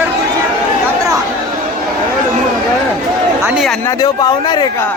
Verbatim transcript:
आणि यांना देव पावणार आहे का?